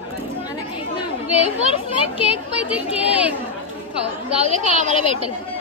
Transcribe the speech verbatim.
Wafers नाही, cake पाहिजे, cake खाऊ. जाऊ दे, काय आम्हाला भेटेल.